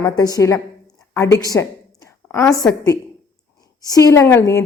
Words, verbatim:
രണ്ടാമത്തെ ശീലം അഡിക്ഷൻ, ആസക്തി. ശീലങ്ങൾ